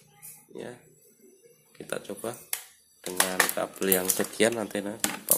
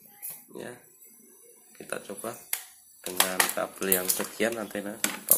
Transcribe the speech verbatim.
ya. Kita coba dengan kabel yang sekian antena